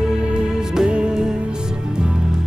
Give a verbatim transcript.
(no speech)